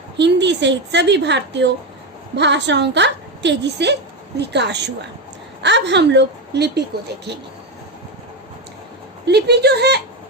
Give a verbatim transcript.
हिंदी सहित सभी भारतीय भाषाओं का तेजी से विकास हुआ। अब हम लोग लिपि को देखेंगे। लिपि जो है